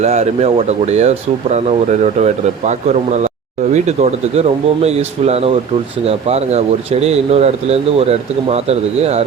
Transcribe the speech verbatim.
அருமையாக ஓட்டக்கூடிய சூப்பரான ஒரு ரொட்டவேட்டர், பார்க்க ரொம்ப நல்லா வீட்டு தோட்டத்துக்கு ரொம்பவுமே யூஸ்ஃபுல்லான ஒரு டூல்ஸுங்க. பாருங்கள், ஒரு செடியை இன்னொரு இடத்துலேருந்து ஒரு இடத்துக்கு மாற்றுறதுக்கு